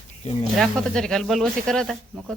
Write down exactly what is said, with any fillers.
રાખો તો જરી હલબલ ઓછી કરો તા મૂકો